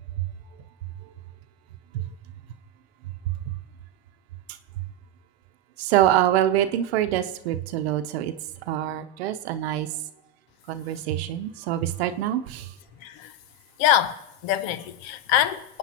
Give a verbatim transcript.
So uh, while waiting for the script to load, so it's uh, just a nice conversation. So we start now. Yeah, definitely. And